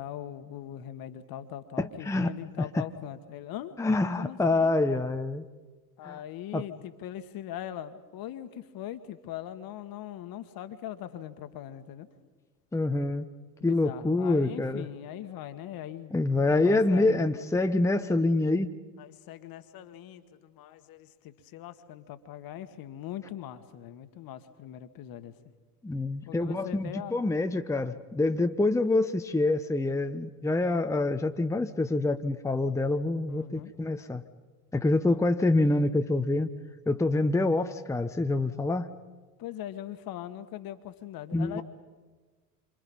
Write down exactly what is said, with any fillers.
o remédio tal, tal, tal, que vende em tal, tal canto. Ele, hã? Ai, ai. Aí, tipo, ele se... Aí ela, oi, o que foi? Tipo, ela não, não, não sabe que ela tá fazendo propaganda, entendeu? Uhum. Que loucura, aí, cara. Enfim, aí vai, né? Aí, Aí vai, aí é, ne- é- segue nessa linha aí. aí segue nessa linha e tudo mais, eles, tipo, se lascando pra pagar, enfim, muito massa, velho, muito massa o primeiro episódio, assim. Hum. Quando Eu você gosto muito vê de a... comédia, cara. De- depois eu vou assistir essa aí. É, já, é a- a- já tem várias pessoas já que me falou dela, eu vou, vou ter que Uhum. começar. É que eu já tô quase terminando o que eu tô vendo. Eu tô vendo The Office, cara. Você já ouviu falar? Pois é, já ouvi falar, nunca dei oportunidade. Ela é